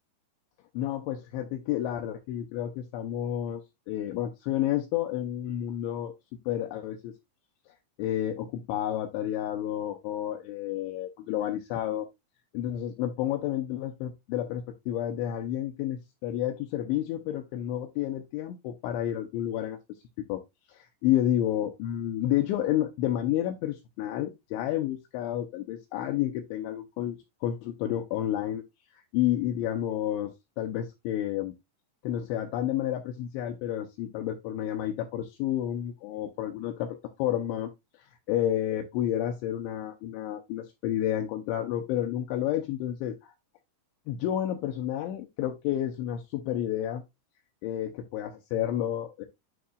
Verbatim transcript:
No, pues fíjate que la verdad que yo creo que estamos, eh, bueno, soy honesto, en un mundo súper a veces eh, ocupado, atareado, eh, globalizado. Entonces me pongo también de la, per- de la perspectiva de alguien que necesitaría de tu servicio, pero que no tiene tiempo para ir a algún lugar en específico. Y yo digo, mm, de hecho, en- de manera personal, ya he buscado tal vez a alguien que tenga algún cons- consultorio online y, y digamos, tal vez que, que no sea tan de manera presencial, pero sí tal vez por una llamadita por Zoom o por alguna otra plataforma, eh, pudiera ser una, una, una super idea encontrarlo, pero nunca lo he hecho. Entonces, yo en lo personal creo que es una super idea, eh, que puedas hacerlo.